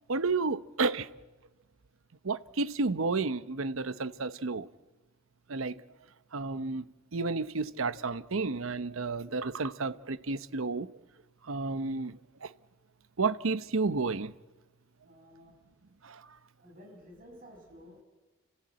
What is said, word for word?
What do you what keeps you going when the results are slow? Like, um, even if you start something and uh, the results are pretty slow, um, what keeps you going? Uh, when results are slow,